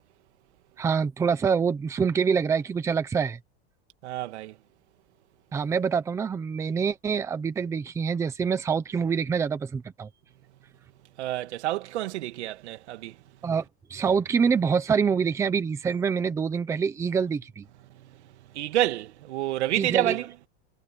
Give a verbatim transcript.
हाँ, थोड़ा सा वो सुन के भी लग रहा है कि कुछ अलग सा है। हाँ भाई। हाँ, मैं बताता हूँ ना, हम मैंने अभी तक देखी है, जैसे मैं साउथ की मूवी देखना ज्यादा पसंद करता हूँ। अच्छा, साउथ की कौन सी देखी है आपने अभी? अ, साउथ की मैंने बहुत सारी मूवी देखी है। अभी रिसेंट में मैंने दो दिन पहले ईगल देखी थी। ईगल? वो रवि तेजा ईगल वाली?